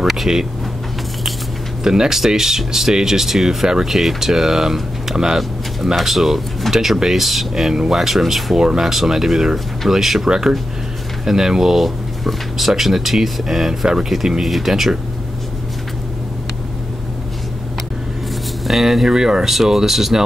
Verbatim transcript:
fabricate. The next stage stage is to fabricate um, a, ma a maxilla denture base and wax rims for maxillomandibular relationship record, and then we'll section the teeth and fabricate the immediate denture. And here we are. So this is now